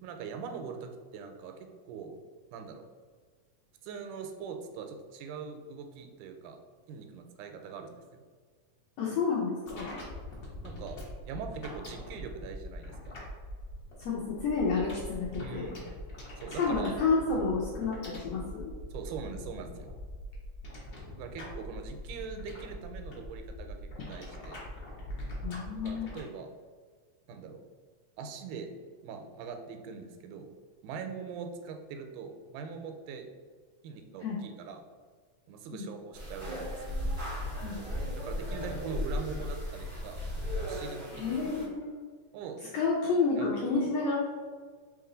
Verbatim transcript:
なんか山登るときってなんか結構なんだろう、普通のスポーツとはちょっと違う動きというか筋肉の使い方があるんですよ。あ、そうなんですか。なんか山って結構持久力大事じゃないですか。そうですね、常に歩き続けて、うん、しかも酸素も薄くなったりします。そうそうなんですそうなんですよ。だから結構この持久できるための登り方が結構大事で、うん、例えばなんだろう、足で、まあ、上がっていくんですけど、前ももを使ってると前ももって筋肉が大きいから、はい、まあ、すぐ消耗しちゃうじゃないですか、うん、だからできるだけこの裏ももだったりとかお尻を、えー、使う筋肉を気にしながら